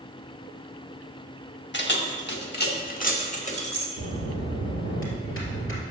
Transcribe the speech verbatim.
(no speech)